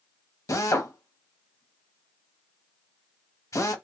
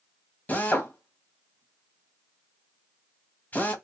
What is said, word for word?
(no speech)